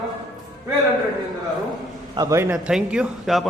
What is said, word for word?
Twelve હંડ્રેડની અંદર આ room. આ ભાઈને થેન્ક યુ કે આપણને